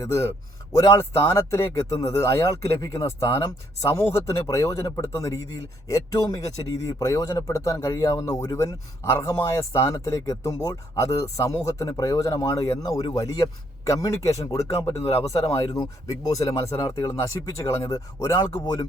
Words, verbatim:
ഇത് ഒരാൾ സ്ഥാനത്തിലേക്ക് എത്തുന്നത് അയാൾക്ക് ലഭിക്കുന്ന സ്ഥാനം സമൂഹത്തിന് പ്രയോജനപ്പെടുത്തുന്ന രീതിയിൽ ഏറ്റവും മികച്ച രീതിയിൽ പ്രയോജനപ്പെടുത്താൻ കഴിയാവുന്ന ഒരുവൻ അർഹമായ സ്ഥാനത്തിലേക്ക് എത്തുമ്പോൾ അത് സമൂഹത്തിന് പ്രയോജനമാണ് എന്ന ഒരു വലിയ കമ്മ്യൂണിക്കേഷൻ കൊടുക്കാൻ പറ്റുന്ന ഒരു അവസരമായിരുന്നു ബിഗ് ബോസിലെ മത്സരാർത്ഥികൾ നശിപ്പിച്ച് കളഞ്ഞത്. ഒരാൾക്ക് പോലും